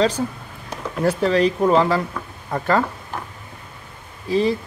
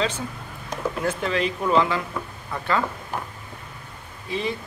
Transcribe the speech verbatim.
En este vehículo andan acá y